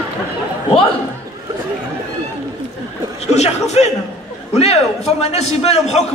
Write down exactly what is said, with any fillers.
والله شكون شحقوا فينا؟ ولا فما ناس يبالهم حكم